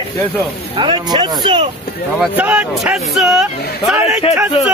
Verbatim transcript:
छह सौ साढ़े छह सौ साढ़े छह सौ साढ़े छह सौ